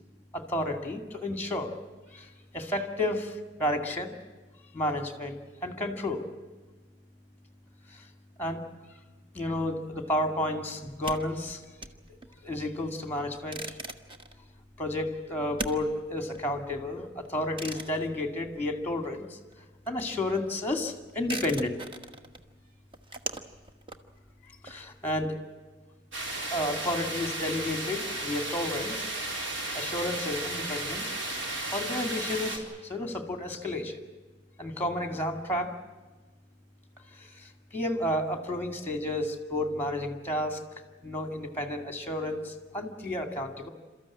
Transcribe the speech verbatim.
authority to ensure effective direction, management, and control. And you know, the PowerPoint's governance is equals to management. Project uh, board is accountable. Authority is delegated via tolerance, and assurance is independent. And uh, authority is delegated via tolerance. Assurance is independent. Organizations sort of support escalation. And common exam trap: P M uh, approving stages, board managing tasks, no independent assurance, unclear accountable.